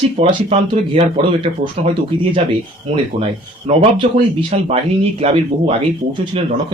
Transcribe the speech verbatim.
ঠিক পলাশী প্রান্তরে ঘেরার পরেও একটা প্রশ্ন হয়তো উকি দিয়ে যাবে মনের কোনায়, নবাব যখন এই বিশাল বাহিনী নিয়ে ক্লাবের বহু আগেই পৌঁছেছিলেন রণক্ষেত্রে